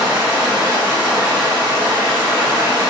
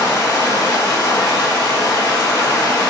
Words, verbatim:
(no speech)